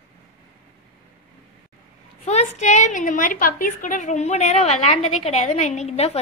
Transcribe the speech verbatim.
First time இந்த மாதிரி puppies கூட ரொம்ப நேரம் விளையாண்டதே கிடையாது. நான் இன்னைக்கு தான்